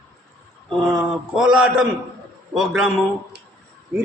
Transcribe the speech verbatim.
Kolatam programme,